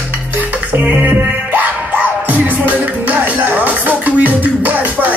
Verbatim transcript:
We just wanna live the nightlife, smoking weed and do Wi-Fi.